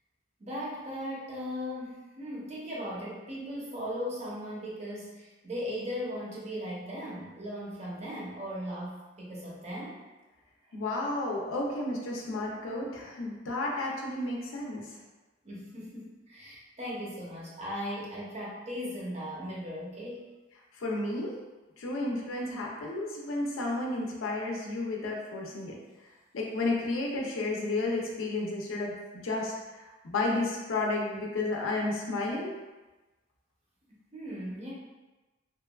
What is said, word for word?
But but um, hmm, think about it. People follow someone because they either want to be like them, learn from them, or love because of them. Wow, okay, mister Smart Coat. That actually makes sense. Thank you so much. I I practice in the mirror. Okay. For me, true influence happens when someone inspires you without forcing it. Like when a creator shares real experience instead of just buy this product because I am smiling. Hmm. Yeah.